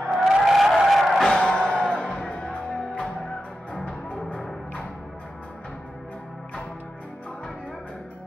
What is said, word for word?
(no speech)